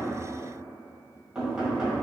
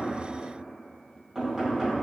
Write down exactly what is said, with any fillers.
(no speech)